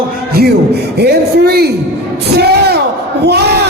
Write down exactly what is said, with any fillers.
you in three, two, one.